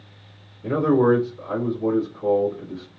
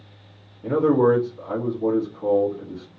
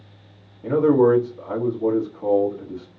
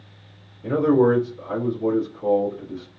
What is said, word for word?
In other words, I was what is called a